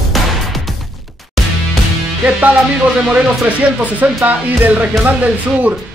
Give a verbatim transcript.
¿Qué tal amigos de Morelos trescientos sesenta y del Regional del Sur?